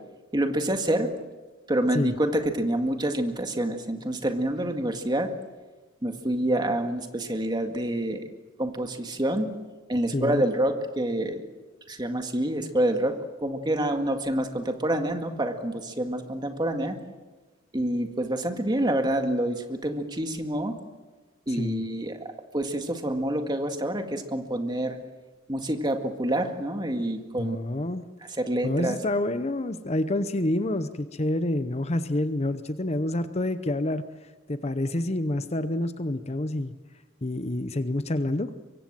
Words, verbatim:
Y lo empecé a hacer, pero me di Sí. cuenta que tenía muchas limitaciones. Entonces, terminando la universidad, me fui a una especialidad de composición en la Escuela Sí. del Rock, que se llama así, Escuela del Rock, como que era una opción más contemporánea, ¿no? Para composición más contemporánea. Y pues bastante bien, la verdad, lo disfruté muchísimo Sí. y pues eso formó lo que hago hasta ahora, que es componer música popular, ¿no? Y con No, hacer no, eso letras. está bueno. Ahí coincidimos. Qué chévere. No, Jaciel, mejor dicho, tenemos harto de qué hablar. ¿Te parece si más tarde nos comunicamos y, y y seguimos charlando?